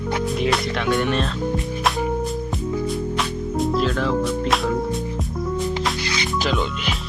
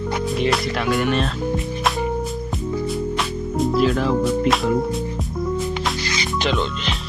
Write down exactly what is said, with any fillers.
Gate 'ਚ ਟੰਗ ਦਿੰਦੇ ਆ, ਜਿਹੜਾ ਹੋਊਗਾ ਪੀ ਕਰੂ। ਚਲੋ ਜੀ।